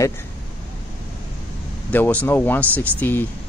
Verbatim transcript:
There was no one sixty